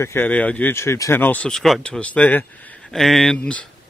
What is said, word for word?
Check out our YouTube channel, subscribe to us there, and